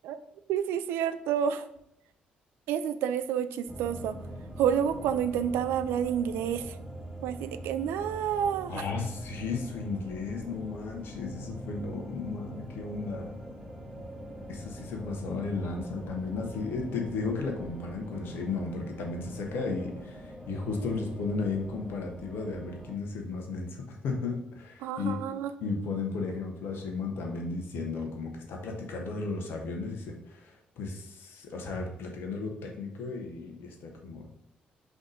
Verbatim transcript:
Ah, sí, sí, cierto. Eso también estuvo chistoso. O luego cuando intentaba hablar inglés. Fue así de que no. Ah, sí, su inglés, no manches, eso fue lo, ma, qué onda. Eso sí se pasaba de lanza. También así, eh, te digo que la comparan con Shane, no, porque también se saca y, y justo los ponen ahí en comparativa de a ver quién es el más menso. Y, Ajá. y ponen, por ejemplo, a Sheinbaum también diciendo, como que está platicando de los aviones, dice, pues, o sea, platicando algo técnico y, y está como.